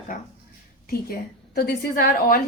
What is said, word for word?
का, ठीक है। तो दिस इज आवर ऑल